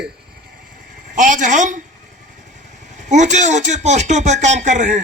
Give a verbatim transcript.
आज हम ऊंचे ऊंचे पोस्टों पे काम कर रहे हैं।